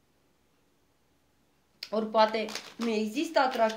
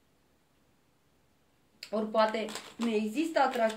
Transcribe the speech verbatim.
Ori poate nu există atracție.